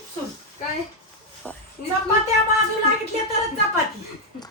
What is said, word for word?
काय चपात्या बाजूला घेतल्या तरच चपाती